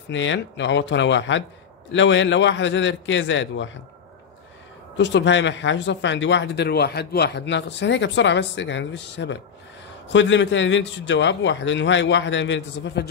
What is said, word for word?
اثنين لو عوضت هنا واحد لوين؟ لواحد جذر كي زائد واحد. تشطب هاي معها شو صفى عندي؟ واحد جذر واحد واحد ناقص هيك بسرعة بس يعني مفيش هبل. خذ ليميت انفينيتي شو الجواب؟ واحد، لأنه هاي واحد انفينيتي صفر.